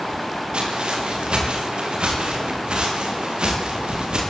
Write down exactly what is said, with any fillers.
(no speech)